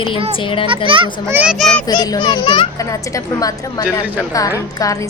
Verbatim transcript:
Experience చేయడానికి కోసం అని అందరం ఫెరీలోనే వెళ్తున్నాం. కానీ వచ్చేటప్పుడు మాత్రం మళ్ళీ అందరం కార్ కార్